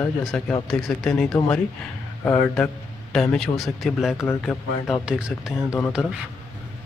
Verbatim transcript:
जैसा कि आप देख सकते हैं, नहीं तो हमारी डक डैमेज हो सकती है। ब्लैक कलर के पॉइंट आप देख सकते हैं दोनों तरफ।